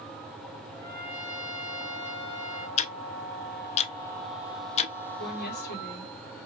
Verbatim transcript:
One yesterday.